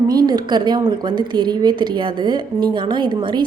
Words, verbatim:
மீன் இருக்கிறதே அவங்களுக்கு வந்து தெரியவே தெரியாது. நீங்கள் ஆனால் இது மாதிரி